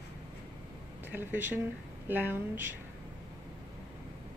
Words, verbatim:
television, lounge.